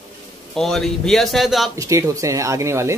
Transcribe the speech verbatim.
और भैया शायद आप स्टेट से हैं आगने वाले,